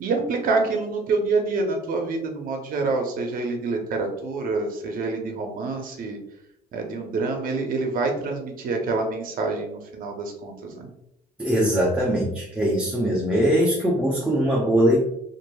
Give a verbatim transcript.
e aplicar aquilo no teu dia a dia, na tua vida, no modo geral, seja ele de literatura, seja ele de romance, eh, de um drama, ele ele vai transmitir aquela mensagem no final das contas, né. Exatamente, é isso mesmo. É isso que eu busco numa boa